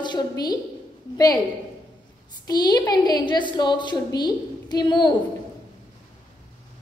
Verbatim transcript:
should be built. Steep and dangerous slopes should be removed.